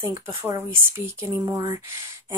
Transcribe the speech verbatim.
think before we speak anymore.